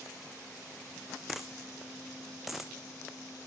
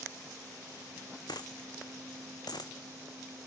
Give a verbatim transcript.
(no speech)